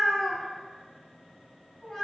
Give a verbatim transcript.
(no speech)